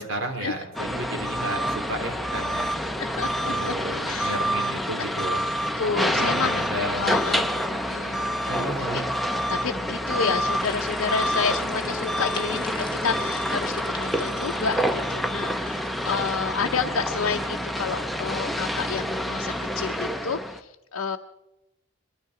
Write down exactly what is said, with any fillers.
Sekarang ya kamu dikit-dikit nggak suka deh ternyata nyambungin itu gitu. Betul, sama. Dan Tapi begitu ya, saudara-saudara saya semuanya suka, jadi juga kita harus temukan juga. Nah, eh, ada nggak selain itu kalau untuk kakak yang masa kecil itu, eh,